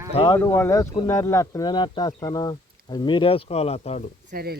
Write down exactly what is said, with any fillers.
తాడు వాళ్ళు వేసుకున్నారు అట్లా అట్లా వేస్తాను, అది మీరు వేసుకోవాలి ఆ తాడు. సరే.